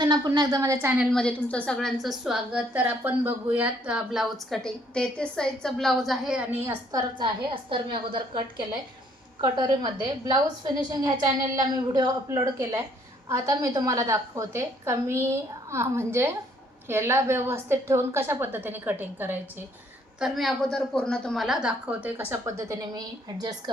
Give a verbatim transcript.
पुन्हा एकदा माझ्या चॅनलमध्ये तुमचं सगळ्यांचं स्वागत। तर आपण बघूयात ब्लाऊज कटिंग। तेहतीस साईजचा ब्लाऊज आहे आणि अस्तरचा आहे। अस्तर मी अगोदर कट केलाय कटोरीमध्ये। ब्लाऊज फिनिशिंग ह्या चॅनलला मी व्हिडिओ अपलोड केलाय। आता मी तुम्हाला दाखवते कमी म्हणजे ह्याला व्यवस्थित ठेवून कशा पद्धतीने कटिंग करायची। तर मी अगोदर पूर्ण तुम्हाला दाखवते कशा पद्धतीने मी ॲडजस्ट